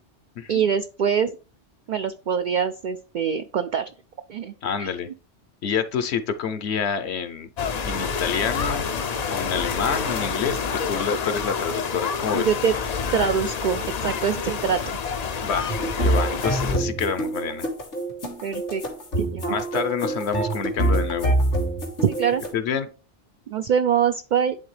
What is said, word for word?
y después me los podrías, este, contar. Ándale. Y ya tú si toca un guía en, en italiano, o en alemán, o en inglés, pues tú, la- tú eres la traductora. ¿Cómo Yo ves? te traduzco, exacto, este trato. Va, que va. Entonces así quedamos, Mariana. Perfectísimo. Más tarde nos andamos comunicando de nuevo. Sí, claro. ¿Estés bien? Nos vemos, bye.